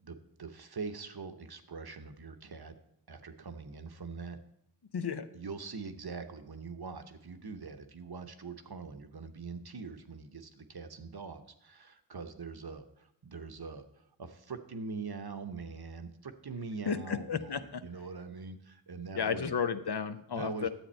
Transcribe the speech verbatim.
the the facial expression of your cat after coming in from that, Yeah. you'll see exactly when you watch. If you do that, if you watch George Carlin, you're going to be in tears when he gets to the cats and dogs, because there's a there's a a frickin' meow man, frickin' meow man. You know what I mean? And that Yeah, I was just wrote it down. I'll that have was to